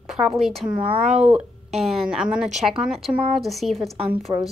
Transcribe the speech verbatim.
probably tomorrow, and I'm going to check on it tomorrow to see if it's unfrozen.